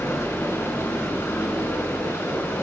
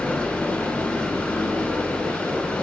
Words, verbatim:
(no speech)